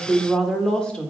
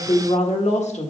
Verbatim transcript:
been rather lost on